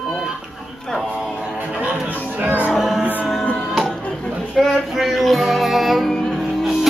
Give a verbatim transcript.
Everyone